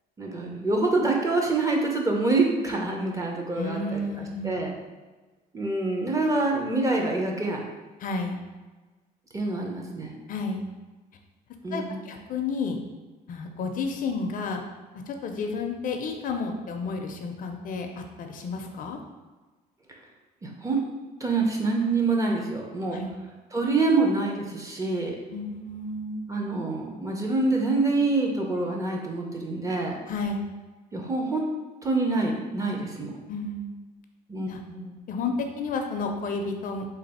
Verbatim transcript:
なんか、よほど妥協しないとちょっと無理かなみたいなとこうーろがあったりとかしん。て、うーん、なかなか未来が描けないはい。っていうのはありますね。はい。例えばうん。逆に、あ、ご自身が、あ、ちょっと自分っていいかもって思える瞬間ってあったりしますか？いや、ほんとに私何にもないんですよ。もはい。う取り柄もないですし、うーん。あの、ま、自分で全然いいところがないと思ってるんで、はい。いや、ほほんとにないないですもん。うーん。うん。じゃ、基本的にはその恋人